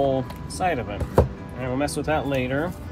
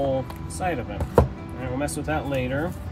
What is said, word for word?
whole side of it. And we'll mess with that later.